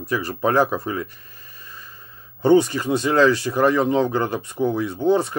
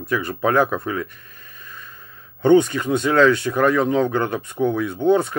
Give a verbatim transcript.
тех же поляков или русских, населяющих район Новгорода, Пскова и Изборска.